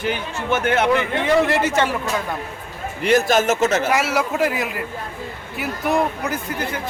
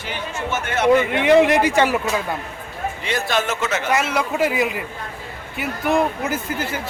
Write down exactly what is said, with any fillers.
সেই সুবাদে আপনি রিয়েল রেটই চার লক্ষ টাকা দাম, রিয়েল চার লক্ষ টাকা, চার লক্ষ টাকা রিয়েল রেট। কিন্তু পরিস্থিতি